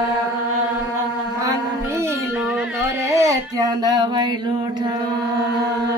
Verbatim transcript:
Milo lore tianda vai luta.